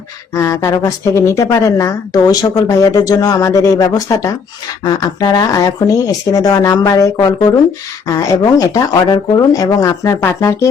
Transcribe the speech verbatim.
কারো কাছ থেকে নিতে পারেন না, তো ওই সকল ভাইয়াদের জন্য আমাদের এই ব্যবস্থাটা। আপনারা এখনই স্ক্রিনে দেওয়া নাম্বারে কল করুন এবং এটা অর্ডার করুন এবং আপনার পার্টনারকে